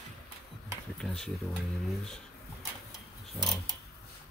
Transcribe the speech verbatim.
You can see the way it is. So